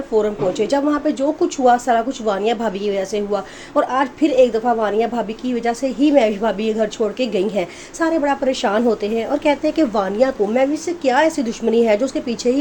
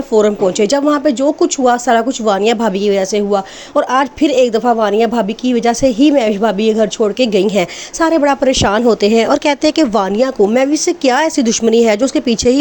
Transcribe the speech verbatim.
फ़ौरन पहुंचे। जब वहाँ पे जो कुछ हुआ सारा कुछ वानिया भाभी की वजह से हुआ और आज फिर एक दफ़ा वानिया भाभी की वजह से ही महविश भाभी ये घर छोड़ के गई हैं। सारे बड़ा परेशान होते हैं और कहते हैं कि वानिया को महविश से क्या ऐसी दुश्मनी है जो उसके पीछे ही